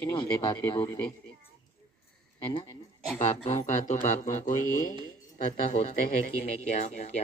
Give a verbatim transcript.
नहीं होंगे बाबे बूबे, है ना। बाबों का तो बाबों को ये पता होता है कि मैं क्या हूँ क्या